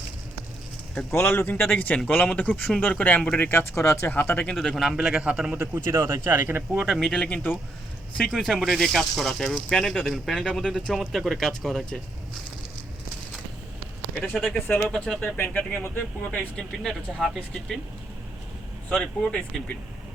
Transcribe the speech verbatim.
গলার লুকিংটা দেখেছেন, গলার মধ্যে খুব সুন্দর করে এমব্রয়ডারি কাজ করা আছে। হাতাটা কিন্তু দেখুন আমবেলাগের হাতার মধ্যে কুচি দেওয়া থাকছে, আর এখানে পুরোটা মিডলে কিন্তু সিকোয়েন্স এমব্রয়ডারি দিয়ে কাজ করা আছে। এবং প্যানেলটা দেখুন, প্যানেলটার মধ্যে কিন্তু চমৎকার করে কাজ করা আছে। এটার সাথে একটা সেলোয়ার পাচ্ছেন আপনার প্যান কাটিং এর মধ্যে, পুরোটা স্ক্রিন প্রিন্ট না, এটা হচ্ছে হাফ স্ক্রিন প্রিন্ট, সরি পুরোটা স্ক্রিন প্রিন্ট।